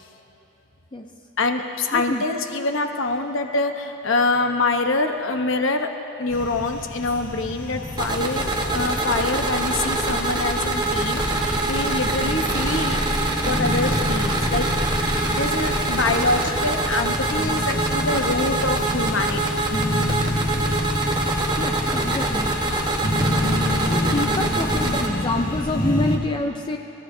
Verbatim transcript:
Yes. And scientists even have found that uh, uh, mirror uh, mirror neurons in our brain that fire uh, fire when we see someone else in pain. We literally feel what others feels. Like this is biological empathy is actually the root of humanity. Yeah, exactly. If I talk about the examples of humanity, I would say